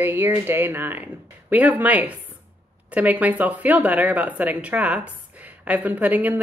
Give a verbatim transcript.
Year day nine. We have mice. To make myself feel better about setting traps, I've been putting in the